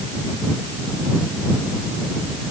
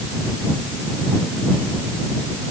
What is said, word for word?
(no speech)